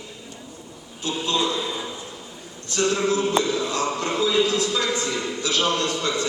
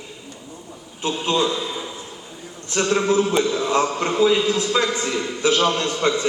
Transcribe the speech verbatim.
Тобто це треба робити. А приходять інспекції, державна інспекція,